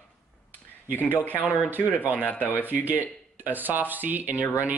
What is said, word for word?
You can go counterintuitive on that though. If you get a soft seat and you're running